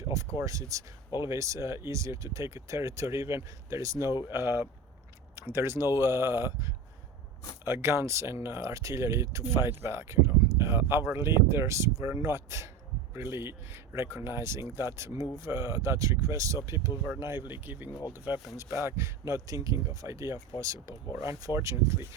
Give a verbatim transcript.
Of course, it's always uh, easier to take a territory when there is no uh, there is no uh, uh, guns and uh, artillery to yeah. fight back. You know, uh, our leaders were not really recognizing that move, uh, that request, so people were naively giving all the weapons back, not thinking of idea of possible war. Unfortunately,